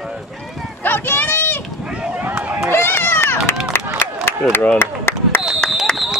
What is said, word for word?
Go, Danny! Yeah! Good run.